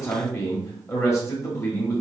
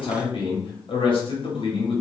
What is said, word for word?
time being, arrested the bleeding with